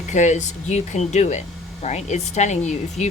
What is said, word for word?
because you can do it, right? It's telling you if you